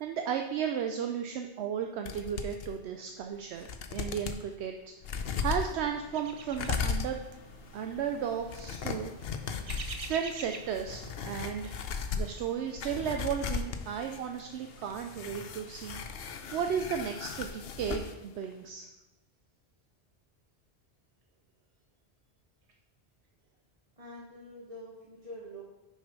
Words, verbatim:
And the I P L resolution all contributed to this culture. Indian cricket has transformed from the under, underdogs to trendsetters, and the story is still evolving. I honestly can't wait to see what is the next decade brings. And uh, the future look